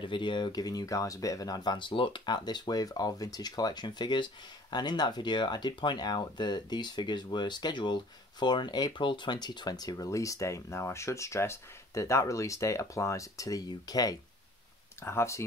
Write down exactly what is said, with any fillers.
a video giving you guys a bit of an advanced look at this wave of vintage collection figures, and in that video I did point out that these figures were scheduled for an April twenty twenty release date. Now I should stress that that release date applies to the U K. I have seen